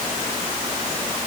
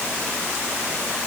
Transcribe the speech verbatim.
(no speech)